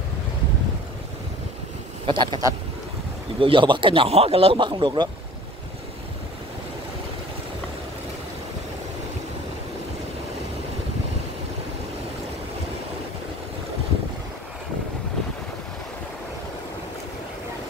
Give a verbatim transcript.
Cá chạch, cá chạch. Giờ bắt cá nhỏ, cá lớn bắt không được đó.